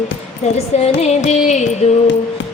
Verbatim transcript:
दर्शन दे दो।